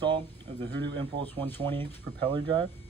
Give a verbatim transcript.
install of the Hoodoo Impulse one twenty propeller drive.